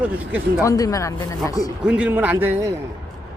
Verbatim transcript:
죽겠습니다. 건들면 안 되는 날씨. 아, 그, 건들면 안 돼.